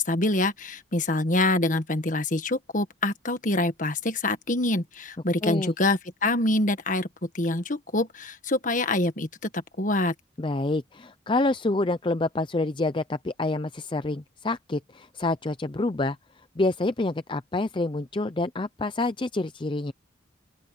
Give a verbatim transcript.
stabil ya, misalnya dengan ventilasi cukup atau tirai plastik saat dingin. Berikan Oke, juga vitamin dan air putih yang cukup supaya ayam itu tetap kuat. baik. Kalau suhu dan kelembapan sudah dijaga tapi ayam masih sering sakit saat cuaca berubah, biasanya penyakit apa yang sering muncul dan apa saja ciri-cirinya?